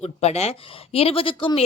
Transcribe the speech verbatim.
உட்பட இருபதுக்கும்